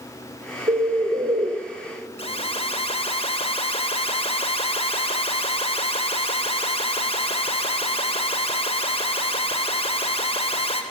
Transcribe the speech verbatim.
(no speech)